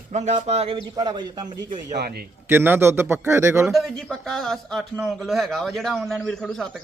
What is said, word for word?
ਮੰਗਾ ਪਾ ਕੇ ਵੀ ਜੀ ਭਾੜਾ ਬਾਈ ਤਾਂ ਮਰੀ ਚੋਈ ਜਾ ਹਾਂਜੀ ਕਿੰਨਾ ਦੁੱਧ ਪੱਕਾ ਇਹਦੇ ਕੋਲ ਦੁੱਧ ਵੀ ਜੀ ਪੱਕਾ ਅੱਠ ਨੌ ਕਿਲੋ ਹੈਗਾ ਵਾ ਜਿਹੜਾ ਆਨਲਾਈਨ ਵੀਰ ਖੜੂ ਸੱਤ